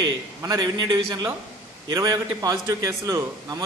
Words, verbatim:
మన రెవెన్యూ డివిజన్లో ఇరవై ఒకటి పాజిటివ్ కేసులు నమోదు